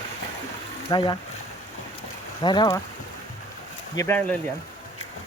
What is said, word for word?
ได้ยังได้แล้วเหรอหยิบได้เลยเหรียญ